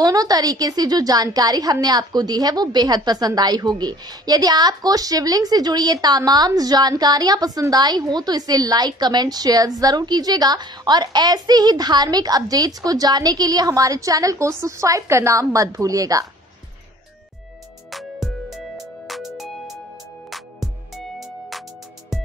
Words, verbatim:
दोनों तरीके से जो जानकारी हमने आपको दी है वो बेहद पसंद आई होगी। यदि आपको शिवलिंग से जुड़ी ये तमाम जानकारियां पसंद आई हो तो इसे लाइक, कमेंट, शेयर जरूर कीजिएगा और ऐसे ही धार्मिक अपडेट्स को जानने के लिए हमारे चैनल को सब्सक्राइब करना मत भूलिएगा।